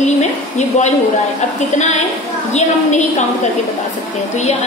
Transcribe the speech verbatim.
में ये बॉईल हो रहा है। अब कितना है ये हम नहीं काउंट करके बता सकते हैं, तो ये